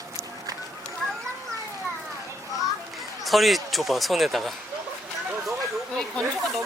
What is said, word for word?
설이 줘봐 손에다가. 여기 건조가 너무